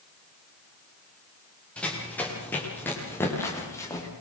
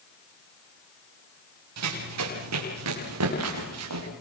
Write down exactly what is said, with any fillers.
(no speech)